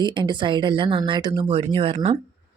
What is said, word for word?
എൻ്റെ സൈഡെല്ലാം നന്നായിട്ടൊന്ന് മൊരിഞ്ഞ് വരണം.